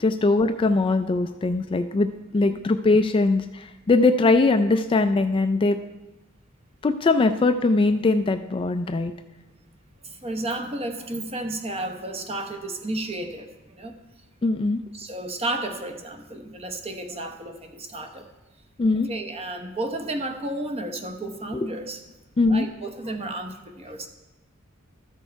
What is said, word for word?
just overcome all those things like with like through patience. Then they try understanding and they put some effort to maintain that bond, right? For example, if two friends have uh, started this initiative, you know, Mm-mm. so startup, for example, you know, let's take example of any startup. Mm-mm. Okay, and both of them are co-owners or co-founders, right? Mm-mm. Both of them are entrepreneurs.